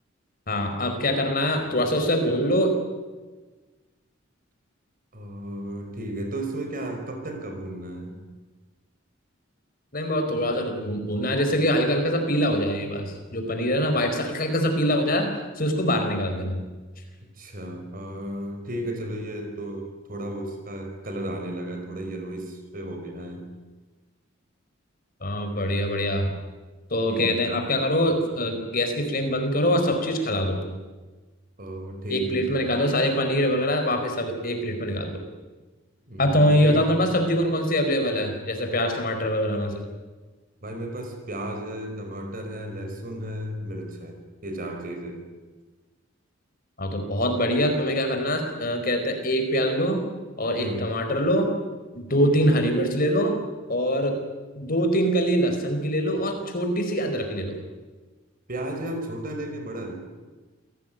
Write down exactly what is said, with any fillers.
हाँ, अब क्या करना है, थोड़ा सा उससे भून लो। और ठीक है, तो इसमें क्या कब तक का भूनना है? नहीं, बहुत थोड़ा सा भून- भूनना है, जैसे कि हल्का हल्का सा पीला हो जाए ये, बस जो पनीर है ना वाइट से हल्का हल्का सा पीला हो जाए, फिर उसको बाहर निकाल दो। अच्छा, और ठीक है, चलो ये तो थोड़ा उसका कलर आने लगा है, थोड़ा येलोइश पे हो गया है। हाँ, बढ़िया बढ़िया। तो क्या कहते हैं, आप क्या करो, अ, गैस की फ्लेम बंद करो और सब चीज़ खा दो। और एक ठीक है। प्लेट में निकालो सारे पनीर वगैरह, वापस सब एक प्लेट में निकाल दो। हाँ, तो हम्म, ये बताओ ठीक। तुम्हारे पास सब्जी कौन कौन सी अवेलेबल है, जैसे प्याज टमाटर वगैरह में से। भाई मेरे पास प्याज है, टमाटर है, लहसुन है, मिर्च है, ये चार चीज़ है। हाँ, तो बहुत बढ़िया। तुम्हें क्या करना है, अ, कहते हैं एक प्याज लो और एक हम्म। टमाटर लो, दो तीन हरी मिर्च ले लो, और दो तीन कली लहसुन की ले लो, और छोटी सी अदरक ले लो। प्याज है, आप छोटा लेंगे बड़ा?